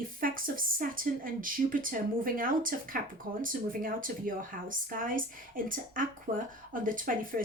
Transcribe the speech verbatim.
effects of Saturn and Jupiter moving out of Capricorn, so moving out of your house, guys, into Aqua on the twenty-first